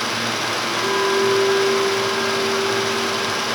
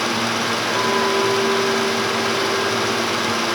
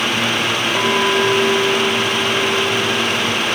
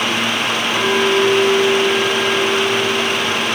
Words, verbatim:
(no speech)